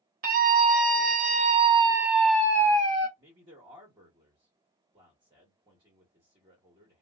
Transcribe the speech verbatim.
Maybe there are burglars, Blount said, pointing with his cigarette holder to